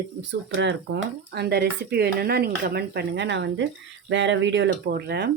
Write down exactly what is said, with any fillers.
சூப்பராக இருக்கும். அந்த ரெசிபி வேணும்னா நீங்கள் கமெண்ட் பண்ணுங்கள், நான் வந்து வேறு வீடியோவில் போடுறேன்.